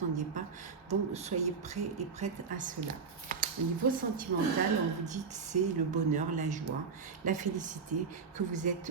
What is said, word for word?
n'attendiez pas. Donc, soyez prêts et prêtes à cela. Au niveau sentimental, on vous dit que c'est le bonheur, la joie, la félicité, que vous êtes